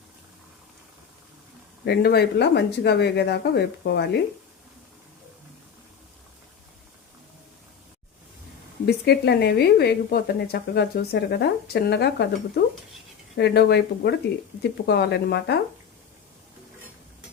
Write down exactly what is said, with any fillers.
రెండు వైపులా మంచిగా వేగేదాకా వేపుకోవాలి. బిస్కెట్లు అనేవి వేగిపోతున్నాయి చక్కగా, చూసారు కదా. చిన్నగా కదుపుతూ రెండో వైపుకు కూడా తిప్పుకోవాలన్నమాట.